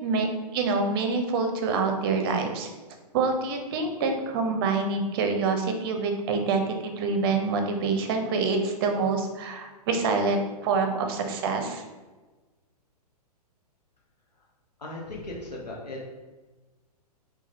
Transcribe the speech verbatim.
ma- you know, meaningful throughout their lives. Well, do you think that combining curiosity with identity-driven motivation creates the most resilient form of success? I think it's about it